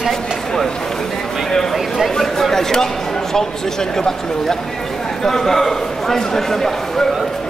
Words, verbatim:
Take this one. Take it. Okay, stop. Hold position, go back to middle, yeah? Stop, stop. Same position, back to middle.